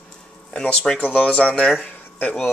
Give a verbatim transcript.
and we'll sprinkle those on there. It will